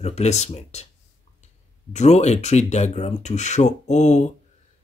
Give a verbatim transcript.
replacement. Draw a tree diagram to show all